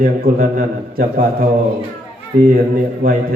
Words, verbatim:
ยังกุลนันจัปปาทองเปียเนไว